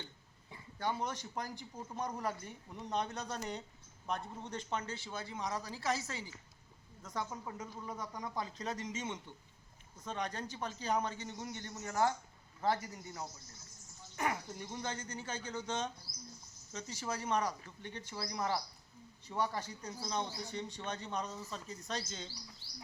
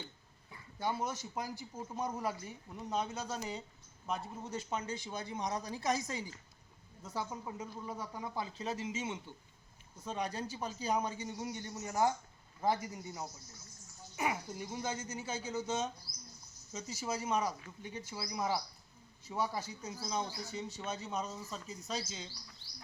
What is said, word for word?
त्यामुळं शिपायांची पोटमार होऊ लागली. म्हणून नाविलाजाने बाजीप्रभू देशपांडे, शिवाजी महाराज आणि काही सैनिक, जसं आपण पंढरपूरला जाताना पालखीला दिंडी म्हणतो तसं राजांची पालखी ह्या मार्गे निघून गेली म्हणून याला राजदिंडी नाव पडलेलं. तर निघून जायचे त्यांनी काय केलं होतं, प्रति शिवाजी महाराज, डुप्लिकेट शिवाजी महाराज, शिवा काशीत त्यांचं नाव होतं, सेम शिवाजी महाराजांसारखे दिसायचे.